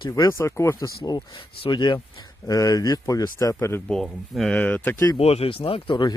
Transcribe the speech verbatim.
ви за кожне слово своє відповісте перед Богом. Такий Божий знак, дорогі